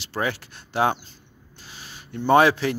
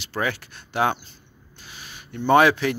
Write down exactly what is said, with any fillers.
brick that, in my opinion,